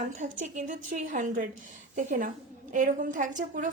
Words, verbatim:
দাম থাকছে কিন্তু থ্রি হান্ড্রেড। দেখে নাও, এরকম থাকছে পুরো